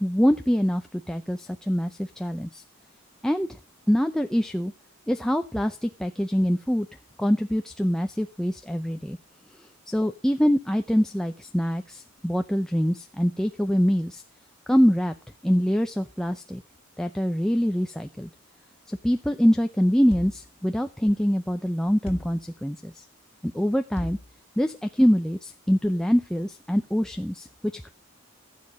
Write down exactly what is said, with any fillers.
won't be enough to tackle such a massive challenge. And another issue is how plastic packaging in food contributes to massive waste every day. So, even items like snacks, bottled drinks, and takeaway meals come wrapped in layers of plastic that are rarely recycled. So, people enjoy convenience without thinking about the long term consequences. And over time, this accumulates into landfills and oceans, which